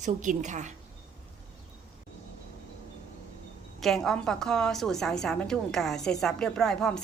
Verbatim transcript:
สู้กินค่ะแกงอ้อมปลาข้อสูตรสาวอีสานบรรทุกกะเสร็จสับเรียบร้อยพร้อม